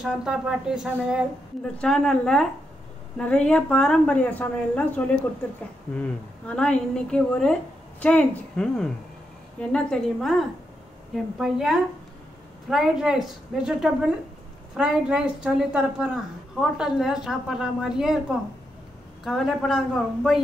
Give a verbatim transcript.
சாந்தா பாட்டி சமையல் இந்த சேனலில் நிறைய பாரம்பரிய சமையல்லாம் சொல்லி கொடுத்துருக்கேன். ஆனால் இன்னைக்கு ஒரு சேஞ்ச் என்ன தெரியுமா? என் பையன் fried rice, vegetable fried rice சொல்லி தரப்போகிறான். ஹோட்டலில் சாப்பிட்ற மாதிரியே இருக்கும். கவலைப்படாதங்க, ரொம்ப